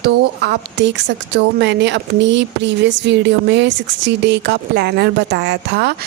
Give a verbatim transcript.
तो आप देख सकते हो मैंने अपनी प्रीवियस वीडियो में सिक्सटी डे का प्लानर बताया था।